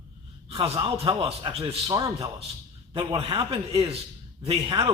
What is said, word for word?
Chazal tell us, actually the Svarim tell us, that what happened is they had a